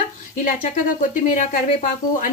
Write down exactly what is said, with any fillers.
ఇలా చక్కగా కొత్తిమీర, కరివేపాకు